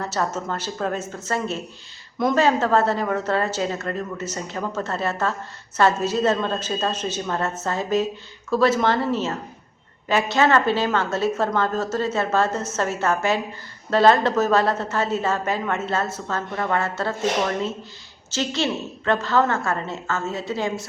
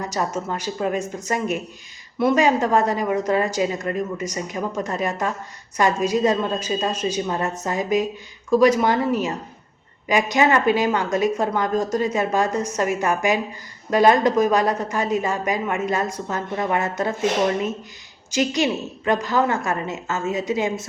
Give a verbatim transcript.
ચાતુર્માસિક પ્રવેશ પ્રસંગે મુંબઈ, અમદાવાદ અને વડોદરાના જૈન અગ્રણીઓ મોટી સંખ્યામાં પધાર્યા હતા. સાધ્વીજી ધર્મરક્ષિતા શ્રીજી મહારાજ સાહેબે ખૂબ જ માનનીય વ્યાખ્યાન આપીને માંગલિક ફરમાવ્યું હતું. અને ત્યારબાદ સવિતાબેન દલાલ ડભોઈવાલા તથા લીલાબેન વાડીલાલ સુભાનપુરા વાળા તરફથી ગોળની ચીકીની પ્રભાવના કારણે આવી હતી. એમ